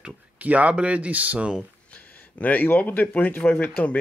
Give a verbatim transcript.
que abre a edição, né? E logo depois a gente vai ver também